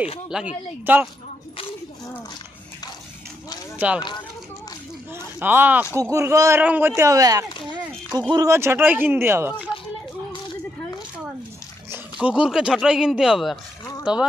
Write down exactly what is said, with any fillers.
लगी चल चल हाँ कुकुर को एरम करते হবে कुकुर को छोटोई किनते হবে कुकुर के छोटोई किनते হবে तब